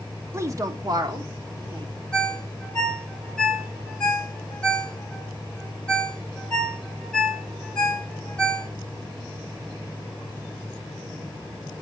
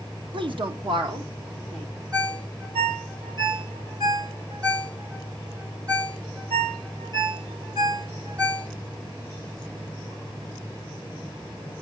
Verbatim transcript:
Please don't quarrel.